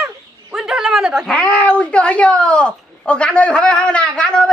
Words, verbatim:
উল্টো হলে মানে হ্যাঁ উল্টো হইও ও গান ওইভাবে হবে না গান হবে